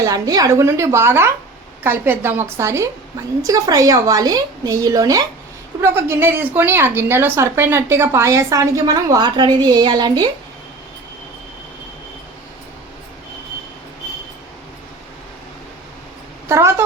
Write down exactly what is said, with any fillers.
ఇలా అండి అడుగు నుండి బాగా కలిపేద్దాం ఒకసారి. మంచిగా ఫ్రై అవ్వాలి నెయ్యిలోనే. ఇప్పుడు ఒక గిన్నె తీసుకొని ఆ గిన్నెలో సరిపోయినట్టుగా పాయసానికి మనం వాటర్ అనేది వేయాలండి. తర్వాత